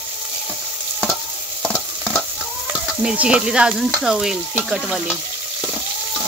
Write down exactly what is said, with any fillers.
मिरची घेतली तर अजून चव येईल तिखटवाली.